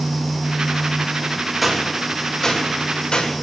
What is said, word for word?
(no speech)